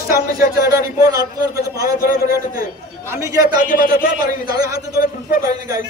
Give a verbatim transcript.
সামনে সে একটা রিপোর্ট আট পেতে পাওয়া করে আমি গিয়ে তাকে বাঁচাতেও পারিনি, তাদের হাতে ধরে খুঁজতেও পারিনি গাড়ি।